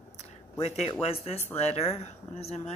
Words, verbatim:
with it was this letter. What is in my